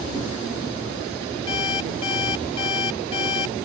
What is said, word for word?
(no speech)